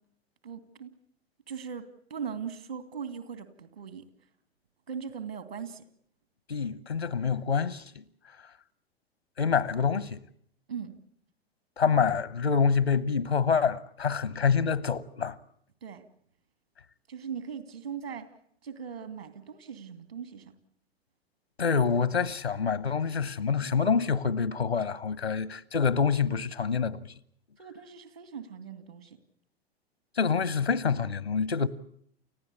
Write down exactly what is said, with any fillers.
不不，就是不能说故意或者不故意，跟这个没有关系。D 跟这个没有关系。A 买了个东西，嗯，他买这个东西被 B 破坏了，他很开心的走了。对，就是你可以集中在这个买的东西是什么东西上。对，我在想买的东西是什么什么东西会被破坏了，会开这个东西不是常见的东西。这个东西是非常常见的东西。这个东西是非常常见的东西，这个